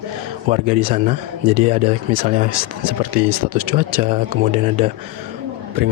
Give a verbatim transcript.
warga di sana. Jadi ada misalnya seperti status cuaca, kemudian ada